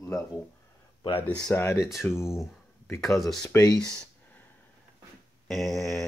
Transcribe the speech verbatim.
level, but I decided to, because of space and